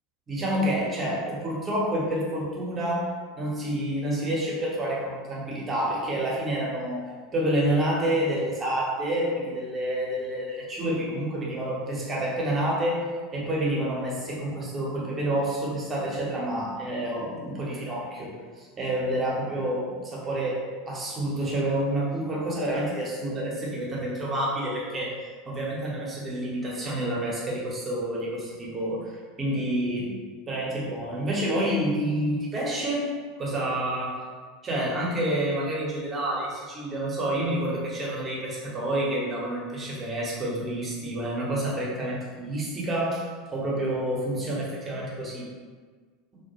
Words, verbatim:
Diciamo che cioè, purtroppo e per fortuna non si non si riesce più a trovare con tranquillità, perché alla fine erano proprio le neonate delle sarde, quindi delle delle delle acciughe che comunque venivano pescate appena nate e poi venivano messe con questo col pepe rosso, pestate eccetera, ma, ehm, un po' di finocchio. Ed era proprio un sapore assurdo, cioè aveva una un qualcosa veramente di assurdo. Adesso è diventato introvabile perché ovviamente hanno messo delle limitazioni alla pesca di questo di questo tipo, quindi veramente buono. Invece voi di di pesce cosa cioè anche magari in generale in Sicilia, non so, io mi ricordo che c'erano dei pescatori che davano il pesce fresco ai turisti, ma è una cosa prettamente turistica o proprio funziona effettivamente così?